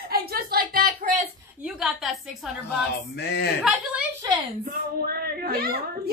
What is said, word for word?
And just like that, Chris, you got that six hundred bucks. Oh, man. Congratulations. No way. I yeah. won.